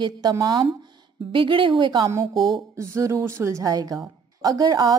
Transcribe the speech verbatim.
ये तमाम बिगड़े हुए कामों को ज़रूर सुलझाएगा। अगर आप